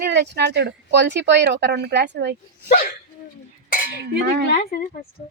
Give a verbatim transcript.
నీళ్ళు తెచ్చినారు చూడు, కొలిసిపోయిరు ఒక రెండు గ్లాసులు పోయి.